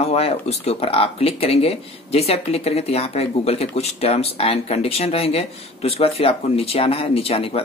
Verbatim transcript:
हुआ है उसके ऊपर आप क्लिक करेंगे। जैसे आप क्लिक करेंगे तो यहाँ पे गूगल के कुछ टर्म्स एंड कंडीशन रहेंगे। तो उसके बाद फिर आपको नीचे आना है। नीचे आने के बाद